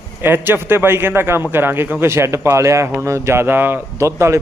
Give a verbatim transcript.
H F ਤੇ ਬਾਈ ਕਹਿੰਦਾ ਕੰਮ ਕਰਾਂਗੇ, ਕਿਉਂਕਿ ਸ਼ੈੱਡ ਪਾ ਲਿਆ ਹੁਣ, ਜ਼ਿਆਦਾ ਦੁੱਧ ਵਾਲੇ